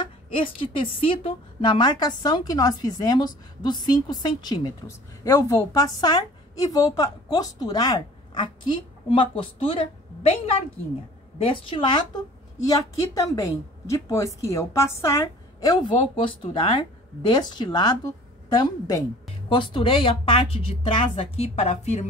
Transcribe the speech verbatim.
este tecido na marcação que nós fizemos dos cinco centímetros. Eu vou passar e vou costurar aqui uma costura bem larguinha, deste lado e aqui também. Depois que eu passar, eu vou costurar deste lado também. Costurei a parte de trás aqui para firmar